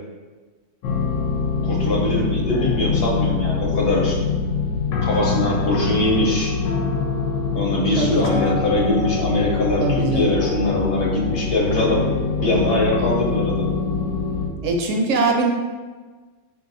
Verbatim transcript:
Kurtulabilir miydi bilmiyorum, sanmıyorum yani. O kadar kafasından kurşun yemiş, onunla bir sürü ameliyatlara girmiş, Amerikalılar, Türklere, şunlar onlara gitmiş gelmiş adam bir anda ayağa kaldırmıyor adam. E çünkü abi